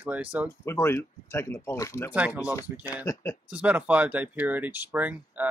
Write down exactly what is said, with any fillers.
So we've already taken the pollen from that one. Taken a lot as we can. So it's about a five-day period each spring. Uh,